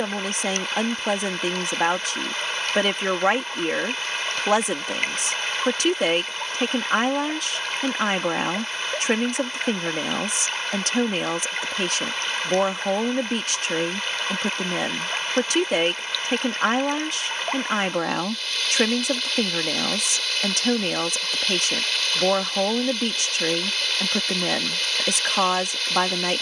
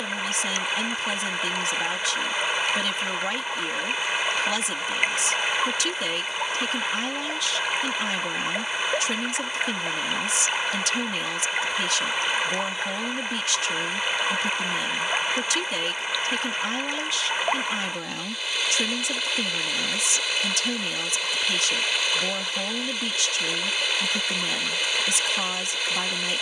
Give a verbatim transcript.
someone is saying unpleasant things about you, but if your right ear, pleasant things. For toothache, take an eyelash, an eyebrow, trimmings of the fingernails, and toenails of the patient. Bore a hole in a beech tree and put them in. For toothache, take an eyelash, an eyebrow, trimmings of the fingernails, and toenails of the patient. Bore a hole in a beech tree and put them in. Is caused by the night